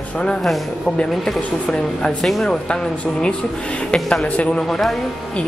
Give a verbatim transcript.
Personas eh, obviamente que sufren Alzheimer o están en sus inicios, establecer unos horarios y